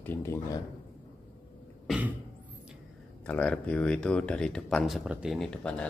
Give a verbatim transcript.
dindingnya. Kalau R B U itu dari depan seperti ini, depan